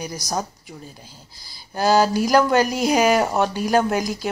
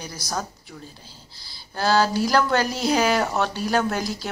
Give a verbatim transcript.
मेरे साथ जुड़े रहें। नीलम वैली है और नीलम वैली के